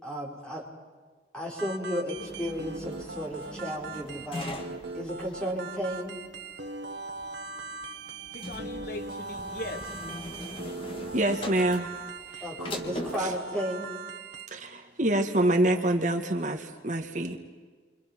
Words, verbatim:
Um, I, I assume you're experiencing some sort of challenge in your body. Is it concerning pain? Yes. Yes, ma'am. Uh, this chronic pain? Yes, from my neck on down to my my feet.